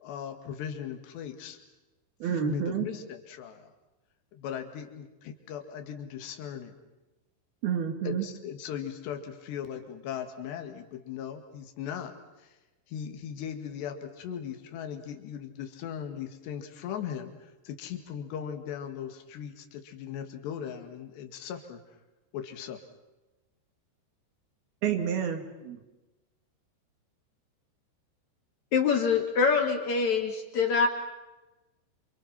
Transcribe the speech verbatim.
uh, provision in place mm-hmm. for me to miss that trial. But I didn't pick up, I didn't discern it. Mm-hmm. And, and so you start to feel like, well, God's mad at you. But no, he's not. He, he gave you the opportunity. He's trying to get you to discern these things from him to keep from going down those streets that you didn't have to go down and, and suffer what you suffer. Amen. It was an early age that I